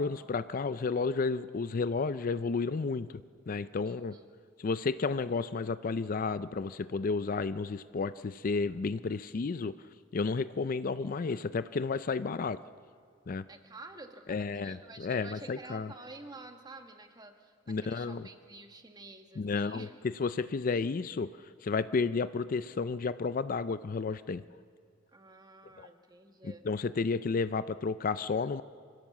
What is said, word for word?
anos para cá, os relógios, já, os relógios já evoluíram muito, né? Então, se você quer um negócio mais atualizado para você poder usar aí nos esportes e ser bem preciso, eu não recomendo arrumar esse, até porque não vai sair barato, né? É caro trocar É, de mas é, eu vai achei sair que era caro. só ir lá, sabe, naquela, naquele Não, shoppingzinho chinês, não, assim. porque se você fizer isso, você vai perder a proteção de à prova d'água que o relógio tem. Ah, entendi. Então você teria que levar para trocar só no